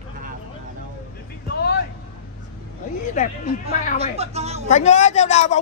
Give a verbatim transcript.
Đấy, đẹp địt mẹ mày. Thành ơi, theo đà vòng